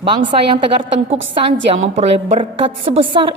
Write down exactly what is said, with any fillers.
Bangsa yang tegar tengkuk saja memperoleh berkat sebesar